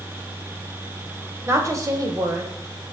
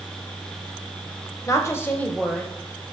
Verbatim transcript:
Not just any word,